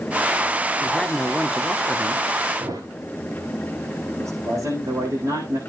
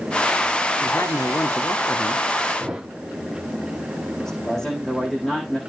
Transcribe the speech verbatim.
He had no one to walk with him. It's pleasant, though I did not know.